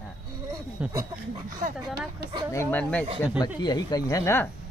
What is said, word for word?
नहीं मन में बच्ची यही कही है ना।